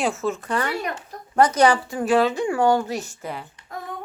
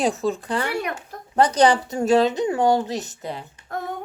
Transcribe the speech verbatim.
Ya Furkan. Sen yaptın. Bak yaptım, gördün mü? Oldu işte. Ama